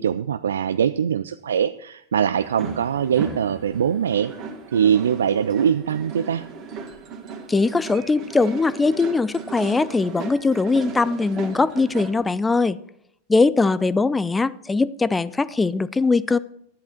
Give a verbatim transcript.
chủng hoặc là giấy chứng nhận sức khỏe mà lại không có giấy tờ về bố mẹ thì như vậy là đủ yên tâm chưa ta? Chỉ có sổ tiêm chủng hoặc giấy chứng nhận sức khỏe thì vẫn có chưa đủ yên tâm về nguồn gốc di truyền đâu bạn ơi. Giấy tờ về bố mẹ á, sẽ giúp cho bạn phát hiện được cái nguy cơ